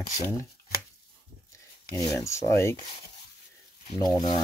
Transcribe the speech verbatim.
Jackson. And events like Northern